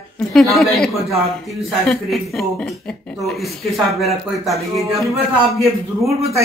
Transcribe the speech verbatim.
इनको जानती हूँ को, तो इसके साथ मेरा कोई ताल्लुक नहीं। जब बस आप ये जरूर बताइए